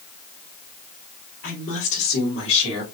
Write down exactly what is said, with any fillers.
I must assume my share